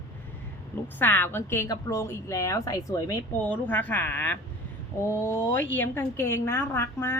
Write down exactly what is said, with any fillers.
ลูกสาวกางเกงกระโปรงอีกแล้วใส่สวยไม่โปลูกค้าขาโอ้ยเอี้ยมกางเกงน่ารักมาก